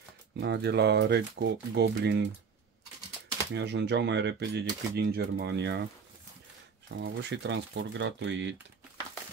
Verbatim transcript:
Da, de la Red Goblin mi-ajungeau mai repede decât din Germania și am avut și transport gratuit.